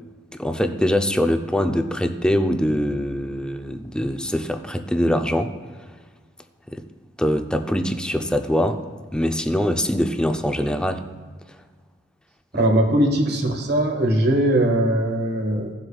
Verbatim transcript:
En fait, déjà sur le point de prêter ou de, de se faire prêter de l'argent, ta ta politique sur ça, toi, mais sinon aussi de finances en général. Alors ma politique sur ça, j'ai euh,